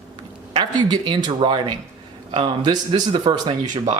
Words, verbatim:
After you get into writing, um, this, this is the first thing you should buy.